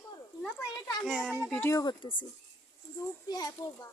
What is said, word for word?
হ্যাঁ আমি ভিডিও করতেছি।